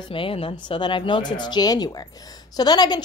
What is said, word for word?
May, and then so then I've known oh, yeah. since January. So then I've been